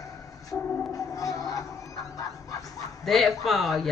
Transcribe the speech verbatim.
That fall, y'all.